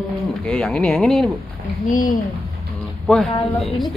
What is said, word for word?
Hmm, oke, yang ini, yang ini, ini Bu. Ini. Hmm. Wah, kalau ini, ini